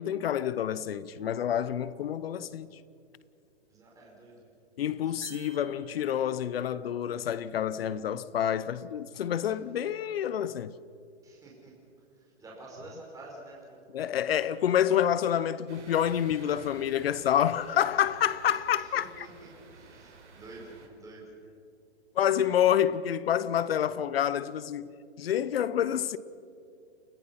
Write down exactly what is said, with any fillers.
tem cara de adolescente, mas ela age muito como um adolescente. É doido. Impulsiva, mentirosa, enganadora, sai de casa sem avisar os pais. Você percebe bem adolescente. Já passou dessa fase, né? Tu... É, é, é, começa um relacionamento com o pior inimigo da família, que é Saulo. Doido, doido. Quase morre porque ele quase mata ela afogada. Tipo assim, gente, é uma coisa assim.